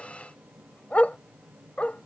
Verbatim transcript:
(no speech)